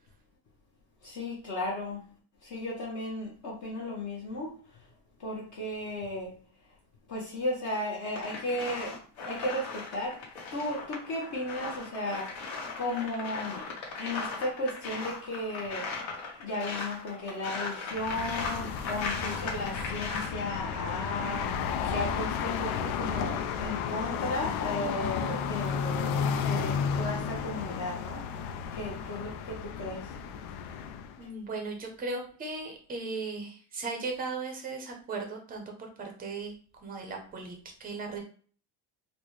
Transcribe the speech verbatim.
Sí, claro. Sí, yo también opino lo mismo, porque, pues sí, o sea, eh, hay que, hay que respetar. ¿Tú, tú qué opinas? O sea, como en esta cuestión de que ya vemos como que la religión o incluso la ciencia ha- se ha puesto como en contra eh, de, de toda esta comunidad, ¿no? ¿Qué, qué es lo que tú crees? Mm, Bueno, yo creo que eh, se ha llegado a ese desacuerdo tanto por parte de- como de la política y la religión,